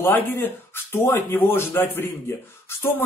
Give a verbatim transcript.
лагере, что от него ожидать в ринге. Что